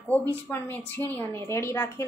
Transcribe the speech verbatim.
કોબીજ પણ મેં છીણી અને રેડી રાખેલી